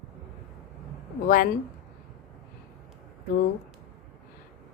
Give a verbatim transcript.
one, two,